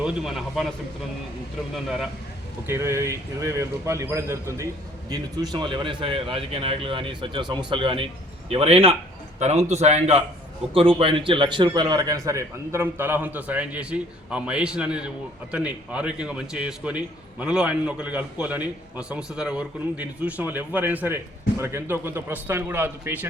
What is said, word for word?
రోజు మన హవానా మిత్రం మిత్రం ద్వారా ఒక ఇరవై ఇరవై వేల రూపాయలు ఇవ్వడం జరుగుతుంది. దీన్ని చూసిన వాళ్ళు ఎవరైనా సరే రాజకీయ నాయకులు కానీ స్వచ్ఛంద సంస్థలు కానీ ఎవరైనా తన వంతు సాయంగా ఒక్క రూపాయి నుంచి లక్ష రూపాయల వరకైనా సరే అందరం తలాహంతో సాయం చేసి ఆ మహేష్ని అనేది అతన్ని ఆరోగ్యంగా మంచిగా చేసుకొని మనలో ఆయన ఒకరికి కలుపుకోవాలని మా సంస్థ ద్వారా కోరుకున్నాం. దీన్ని చూసిన వాళ్ళు ఎవరైనా సరే మనకు ఎంతో కొంత ప్రస్తుతానికి కూడా అది పేషెంట్